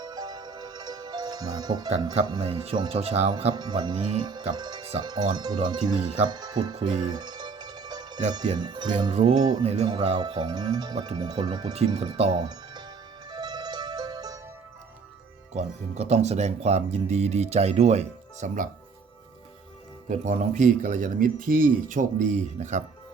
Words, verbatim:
มาพบกันครับในช่วงเช้าๆครับวันนี้กับสะออนอุดรทีวีครับพูดคุยแลกเปลี่ยนเรียนรู้ในเรื่องราวของวัตถุมงคลหลวงปู่ทิมกันต่อก่อนอื่นก็ต้องแสดงความยินดีดีใจด้วยสำหรับเพื่อนพ้องน้องพี่กัลยาณมิตรที่โชคดีนะครับ